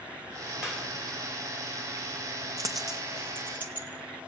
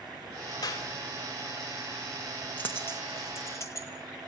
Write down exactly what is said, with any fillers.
(no speech)